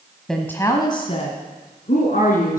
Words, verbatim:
Then Talus said, "Who are you,